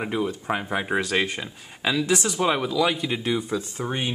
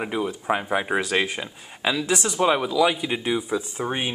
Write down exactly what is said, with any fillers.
to do it with prime factorization. And this is what I would like you to do for three